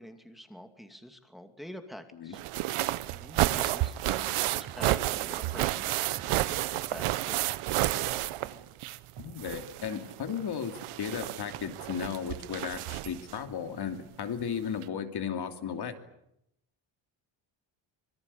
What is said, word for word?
it into small pieces called data Mhm. packets. These pieces are just packaged Okay. And how do those data packets know which way to actually travel? And how do they even avoid getting lost on the way?